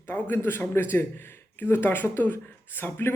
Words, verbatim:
তাও কিন্তু সামনে এসেছে, কিন্তু তা সত্ত্বেও সাপ্লিমেন্ট